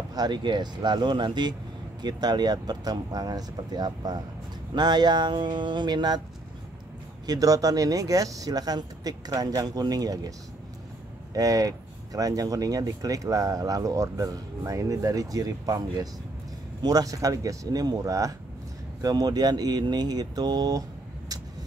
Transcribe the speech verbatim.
hari guys. Lalu nanti kita lihat perkembangan seperti apa. Nah, yang minat hidroton ini guys, silahkan ketik keranjang kuning ya guys. Eh keranjang kuningnya diklik lah, lalu order. Nah, ini dari Jiripam guys, murah sekali guys, ini murah. Kemudian ini itu